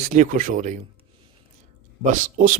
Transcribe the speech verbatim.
इसलिए खुश हो रही हूँ। बस उस